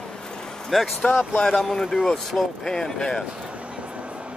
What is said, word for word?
Next stoplight, I'm going to do a slow pan pass.